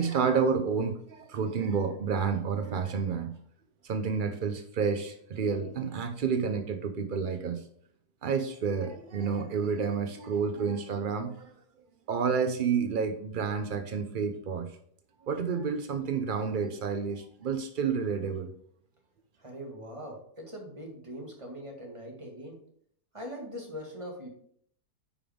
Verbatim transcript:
Start our own clothing bo- brand or a fashion brand, something that feels fresh, real, and actually connected to people like us. I swear, you know, every time I scroll through Instagram, all I see like brands action fake posh. What if we build something grounded, stylish, but still relatable? Arey wow, it's a big dreams coming at a night again. I like this version of you.